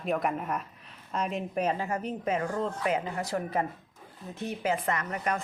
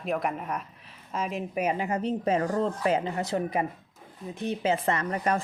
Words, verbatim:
เดียวกันนะคะเด่นแปดนะคะวิ่งแปดรูดแปดนะคะชนกันอยู่ที่แปดสามและเก้า